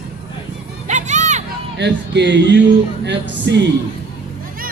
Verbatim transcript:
F K U F C